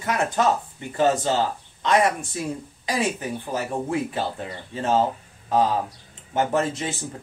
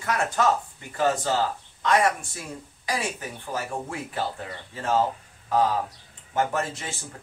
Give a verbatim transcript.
kind of tough because uh, I haven't seen anything for like a week out there, you know. Um, my buddy Jason